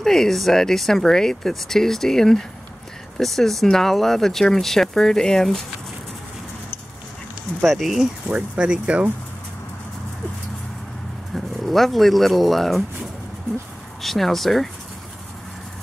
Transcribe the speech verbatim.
Today is uh, December eighth, it's Tuesday, and this is Nala, the German Shepherd, and Buddy. Where'd Buddy go? A lovely little uh, Schnauzer.